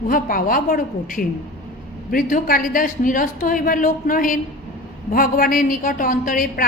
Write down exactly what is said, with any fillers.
উহা পাওয়া বড় কঠিন। বৃদ্ধ কালিদাস নিরস্ত হইবার লোক নহেন। ভগবানের নিকট অন্তরে